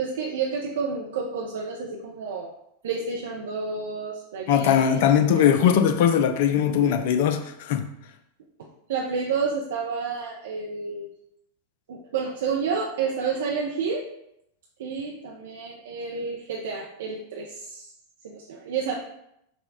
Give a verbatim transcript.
Es que yo crecí con, con consolas así como PlayStation dos, Play Ah, tam- también tuve, justo después de la Play uno tuve una Play dos. La Play dos estaba el... Bueno, según yo, estaba el Silent Hill y también el G T A, el tres, si no estoy mal. Y esa,